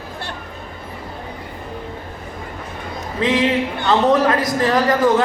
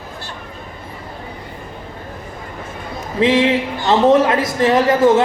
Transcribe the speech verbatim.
मी अमोल आणि स्नेहल या दोघांना